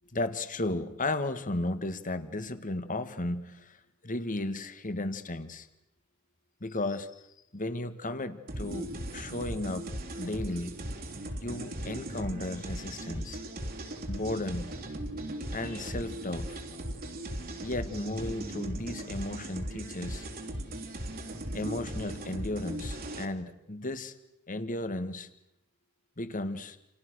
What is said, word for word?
That's true. I have also noticed that discipline often reveals hidden strengths because when you commit to showing up daily, you encounter resistance, boredom, and self doubt. Yet, moving through these emotions teaches emotional endurance, and this endurance becomes